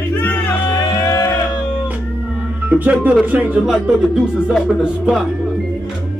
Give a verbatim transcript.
If Jay Dilla change your life, throw your deuces up in the spot.